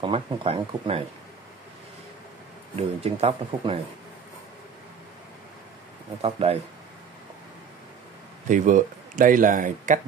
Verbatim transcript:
Con mắt nó khoảng khúc này, đường chân tóc nó khúc này, nó tóc đây. Thì vừa đây là cách